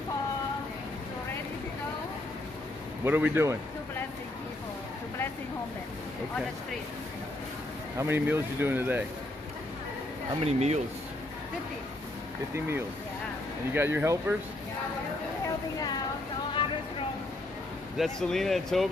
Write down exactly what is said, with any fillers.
So ready to go. What are we doing? To blessing people, to blessing homeless okay. on the street. How many meals are you doing today? How many meals? fifty. fifty meals? Yeah. And you got your helpers? Yeah, we're helping out. All others from... Is that Selena and Toby?